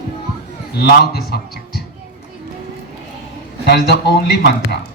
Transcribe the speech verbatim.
Love the subject. That is the only mantra.